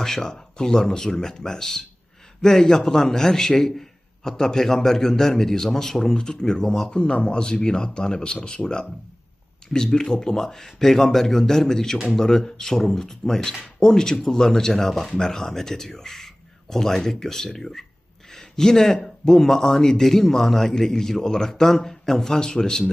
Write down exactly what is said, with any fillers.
haşa kullarına zulmetmez. Ve yapılan her şey, hatta peygamber göndermediği zaman sorumlu tutmuyor. وَمَا كُنَّا مُعَذِّب۪ينَ حَتَّى نَبَعَثَ رَسُولًا. Biz bir topluma peygamber göndermedikçe onları sorumlu tutmayız. Onun için kullarına Cenab-ı Hak merhamet ediyor. Kolaylık gösteriyor. Yine bu maani, derin mana ile ilgili olaraktan Enfal suresinde